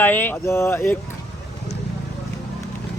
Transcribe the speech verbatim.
आहे आज एक